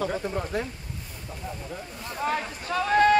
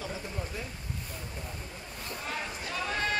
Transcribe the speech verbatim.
Po tym rożnym?